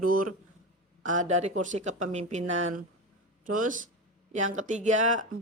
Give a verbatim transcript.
mundur uh, dari kursi kepemimpinan. Terus yang ketiga,